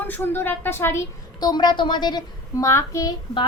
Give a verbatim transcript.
সুন্দর একটা শাড়ি তোমরা তোমাদের মাকে বা